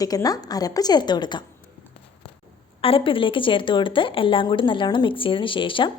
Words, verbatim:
ിക്കുന്ന അരപ്പ് ചേർത്ത് കൊടുക്കാം. അരപ്പ് ഇതിലേക്ക് ചേർത്ത് കൊടുത്ത് എല്ലാം കൂടി നല്ലോണം മിക്സ് ചെയ്തതിന് ശേഷം